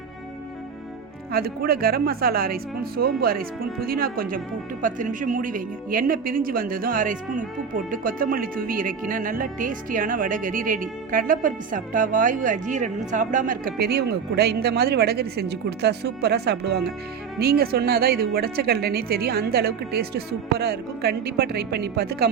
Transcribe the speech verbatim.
அது கூட கரம் மசாலா அரை ஸ்பூன், சோம்பு அரை ஸ்பூன், புதினா கொஞ்சம் போட்டு பத்து நிமிஷம் மூடி வைங்க. எண்ணெய் பிரிஞ்சு வந்ததும் அரை ஸ்பூன் உப்பு போட்டு கொத்தமல்லி தூவி இறக்கினா நல்லா டேஸ்டியான வடகரி ரெடி. கடலைப்பருப்பு சாப்பிட்டா வாயு, அஜீரணம், சாப்பிடாம இருக்க பெரியவங்க கூட இந்த மாதிரி வடகரி செஞ்சு கொடுத்தா சூப்பராக சாப்பிடுவாங்க. நீங்கள் சொன்னாதான் இது உடச்ச கடலைனே தெரியும். அந்த அளவுக்கு டேஸ்ட்டு சூப்பராக இருக்கும். கண்டிப்பாக ட்ரை பண்ணி பார்த்து